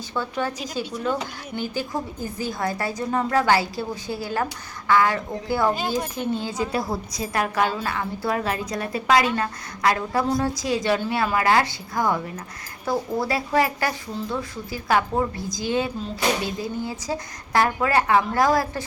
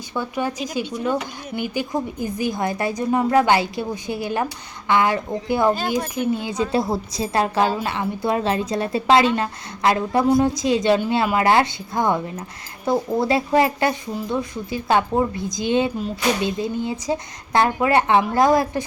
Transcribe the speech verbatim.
জিনিসপত্র আছে সেগুলো নিতে খুব ইজি হয়, তাই জন্য আমরা বাইকে বসে গেলাম। আর ওকে অবভিয়াসলি নিয়ে যেতে হচ্ছে, তার কারণ আমি তো আর গাড়ি চালাতে পারি না, আর ওটা মনে হচ্ছে এ জন্মে আমার আর শেখা হবে না। তো ও দেখো একটা সুন্দর সুতির কাপড় ভিজিয়ে মুখে বেঁধে নিয়েছে, তারপরে আমরাও একটা